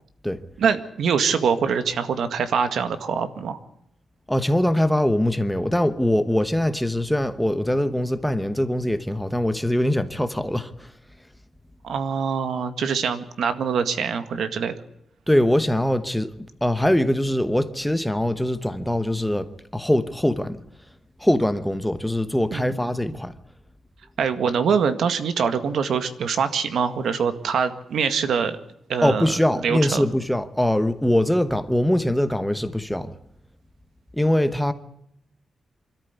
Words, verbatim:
对。那你有试过或者是前后端开发这样的 co-op 吗？哦，前后端开发我目前没有，但我我现在其实虽然我我在这个公司半年，这个公司也挺好，但我其实有点想跳槽了。哦，就是想拿更多的钱或者之类的。对，我想要其实呃还有一个就是我其实想要就是转到就是呃后后端的后端的工作，就是做开发这一块。哎，我能问问当时你找这工作的时候是有刷题吗？或者说他面试的哦，不需呃要，面试流程？不需要哦。如我这个岗我目前这个岗位是不需要的，因为他